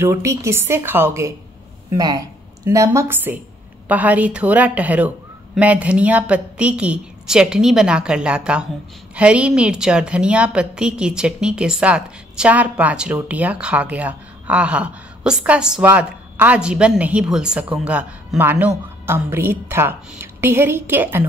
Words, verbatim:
रोटी किससे खाओगे? मैं, नमक से। पहाड़ी थोड़ा ठहरो, मैं धनिया पत्ती की चटनी बनाकर लाता हूँ। हरी मिर्च और धनिया पत्ती की चटनी के साथ चार पांच रोटियां खा गया। आहा, उसका स्वाद आजीवन नहीं भूल सकूंगा, मानो अमृत था। टिहरी के